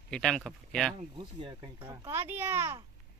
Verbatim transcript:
ये टाइम खपा क्या? घुस गया कहीं का? खपा दिया।